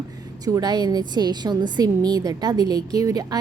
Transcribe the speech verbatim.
ചൂടായതിന് ശേഷം ഒന്ന് സിം ചെയ്തിട്ട് അതിലേക്ക് ഒരു